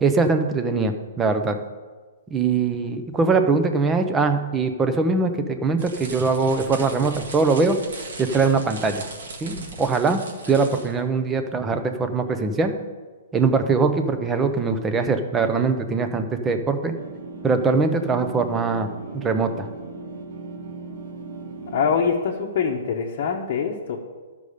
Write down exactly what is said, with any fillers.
Es bastante entretenida, la verdad. ¿Y cuál fue la pregunta que me has hecho? Ah, y por eso mismo es que te comento que yo lo hago de forma remota. Todo lo veo detrás de una pantalla, ¿sí? Ojalá tuviera la oportunidad algún día de trabajar de forma presencial en un partido de hockey porque es algo que me gustaría hacer. La verdad me entretiene bastante este deporte, pero actualmente trabajo de forma remota. Ah, oye, está súper interesante esto.